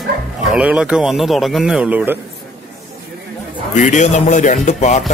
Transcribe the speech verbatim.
ആളുകളൊക്കെ വന്നു തുടങ്ങുന്നേ ഉള്ളൂ ഇവിടെ. വീഡിയോ നമ്മൾ രണ്ട് പാർട്ട്